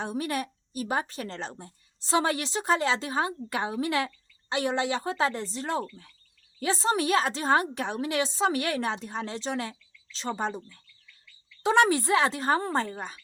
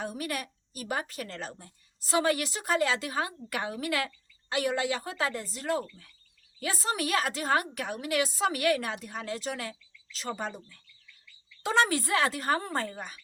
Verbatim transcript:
Aumine, Iba Pienelome. Some of you so call it at the hang Gaumine, Ayola Yahota de Zilome. Yes, some year at the hang Gaumine, some year in at the Hanejone, Chobalume. Dona Mize at the hang Myra.